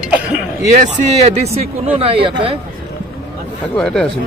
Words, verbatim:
AC ADC কোনো নাই ইয়াতে থাকো এটা আছিল